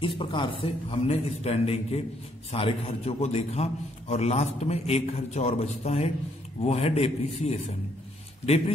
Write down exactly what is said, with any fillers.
इस प्रकार से हमने स्टैंडिंग के सारे खर्चों को देखा और लास्ट में एक खर्चा और बचता है, वो है डेप्रिसिएशन।